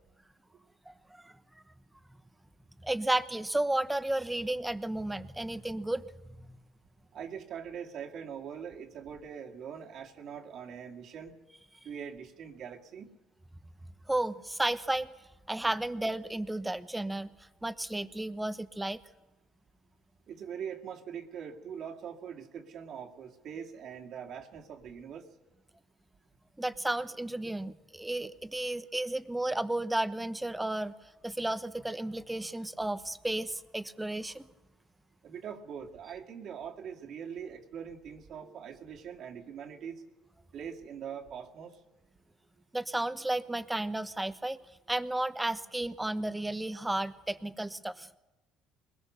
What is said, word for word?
Exactly. So, what are you reading at the moment? Anything good? I just started a sci fi novel. It's about a lone astronaut on a mission to a distant galaxy. Oh, sci fi. I haven't delved into that genre much lately. Was it like? It's a very atmospheric, uh, too, lots of uh, description of uh, space and the vastness of the universe. That sounds intriguing. I- It is. Is it more about the adventure or the philosophical implications of space exploration? A bit of both. I think the author is really exploring themes of isolation and humanity's place in the cosmos. That sounds like my kind of sci fi. I'm not as keen on the really hard technical stuff.